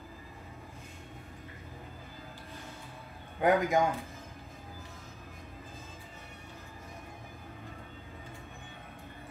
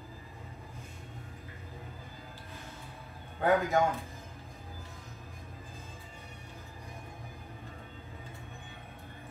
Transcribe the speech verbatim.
Where are we going?